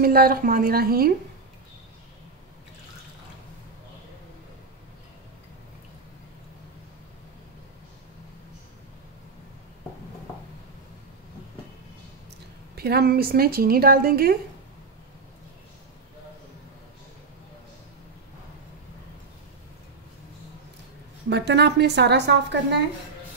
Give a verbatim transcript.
बिस्मिल्लाहिर्रहमानिर्रहीम। फिर हम इसमें चीनी डाल देंगे। बर्तन आपने सारा साफ करना है।